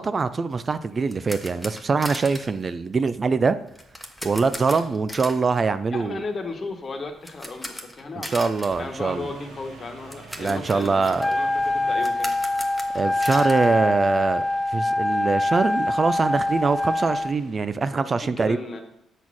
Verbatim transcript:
طبعا هتصب مصلحه الجيل اللي فات يعني، بس بصراحه انا شايف ان الجيل الحالي ده والله اتظلم، وان شاء الله هيعملوا. احنا هنقدر نشوف هو دلوقتي داخل على الامم الافريقيه، ان هنعرف شاء الله ان هنعرف شاء هل الله. هو جيل قوي فعلا ولا لا. لا ان شاء الامم الله. الافريقيه تبدا يوم كام؟ في شهر في الشهر خلاص احنا داخلين اهو في خمسة وعشرين، يعني في اخر خمسة وعشرين تقريبا. ممكن